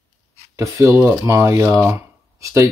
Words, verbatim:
to fill up my uh, steak